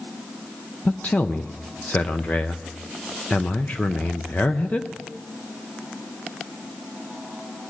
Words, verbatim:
"But tell me," said Andrea, "am I to remain bareheaded?"